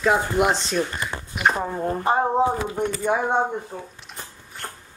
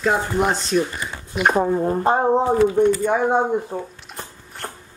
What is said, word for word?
God bless you. No problem. I love you, baby. I love you so.